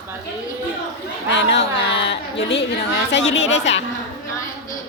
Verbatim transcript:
แม่น้องอ่ะยูริพี่น้องอ่ะใช่ยูริได้จ้ะ